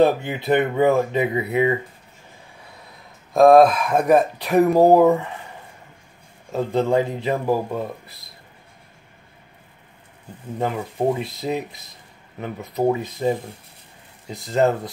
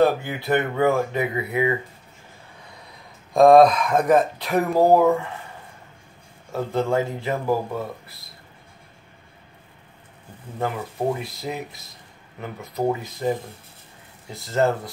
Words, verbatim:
What's up, YouTube? Relic Digger here. Uh, I got two more of the Lady Jumbo bucks. Number forty-six, number forty-seven. This is out of the